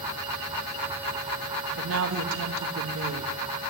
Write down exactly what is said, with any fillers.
But now the intent had been made.